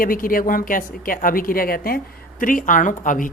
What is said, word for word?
अभिक्रिया को हम क्या, क्या अभिक्रिया कहते हैं? त्रिआणुक अभिक्रिया।